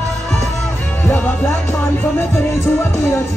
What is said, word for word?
Love a black man from Italy to a